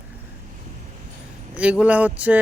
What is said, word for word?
এগুলা হচ্ছে